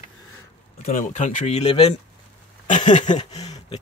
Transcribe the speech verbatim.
I don't know what country you live in. The